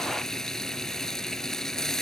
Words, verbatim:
(no speech)